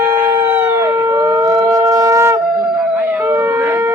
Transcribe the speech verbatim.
(no speech)